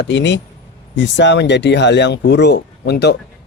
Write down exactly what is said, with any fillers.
ini bisa menjadi hal yang buruk untuk